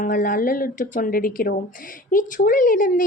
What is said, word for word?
நாங்கள் அல்லலுற்று கொண்டிருக்கிறோம். இச்சூழலிலிருந்து